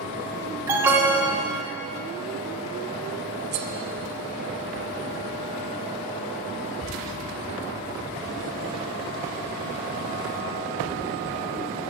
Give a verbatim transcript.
(no speech)